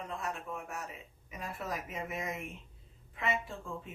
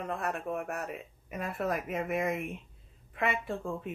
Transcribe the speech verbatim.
don't know how to go about it. And I feel like they're very practical people.